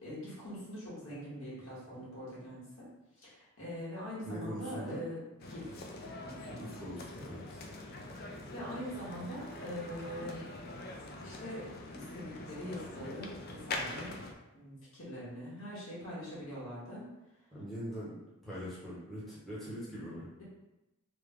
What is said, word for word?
E, GIF konusunda çok zengin bir platformdu bu arada kendisi. E, ve aynı Ne zamanda konusunda? e, GIF konusunda. GIF konusunda, evet. Ve aynı zamanda e, işte istedikleri yazıları, vesaire, m, fikirlerini, her şeyi paylaşabiliyorlardı. Yani yeniden paylaşma, ret- retweet gibi mi?